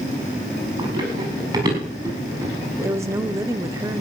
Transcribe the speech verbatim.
There was no living with her.